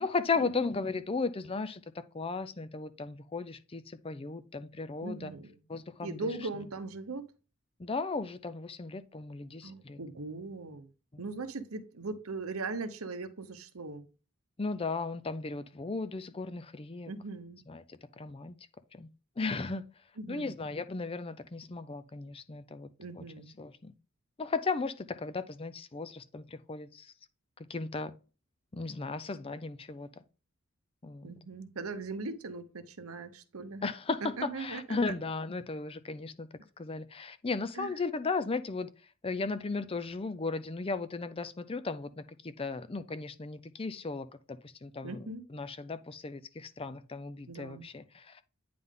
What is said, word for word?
Ну, хотя вот он говорит: "Ой, ты знаешь, это так классно, это вот там выходишь, птицы поют, там природа, Мгм. И воздухом долго дышишь". он там живет? Да, уже там восемь лет, по-моему, или десять лет. Ого! Ну, Вот. значит, ведь вот, э, реально человеку зашло. Ну да, он там берет воду из горных рек. Мгм. Знаете, так романтика прям. Ну, не Мгм. знаю, я бы, наверное, так не смогла, конечно, это вот очень Мгм. сложно. Ну, хотя, может, это когда-то, знаете, с возрастом приходит, с каким-то, не знаю, осознанием чего-то. Вот. Мгм. Когда к земле тянуть начинает, что ли? Да, ну это вы уже, конечно, так сказали. Не, на самом деле, да, знаете, вот э, я, например, тоже живу в городе, но я вот иногда смотрю там вот на какие-то, ну, конечно, не такие села, как, допустим, там Мгм. в наших, да, постсоветских странах, там убитые Да. вообще.